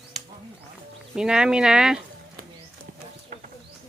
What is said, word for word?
มีนามีนา